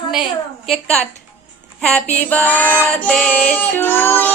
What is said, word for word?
নে cake cut. Happy birthday to